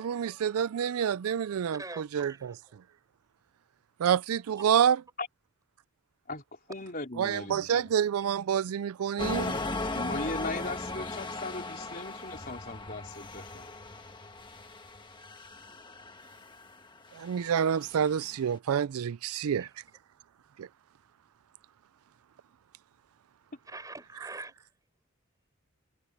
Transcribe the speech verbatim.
رومی صدات نمیاد، نمیدونم کجایی هستی. رفتی تو غار؟ از خون داری قایم باشک داری با من بازی میکنی؟ ما یه نهی دستی داشتم صد و بیست نمیتونستم اصلا دست بخونم. من میزنم صد و سی و پنج ریکسیه.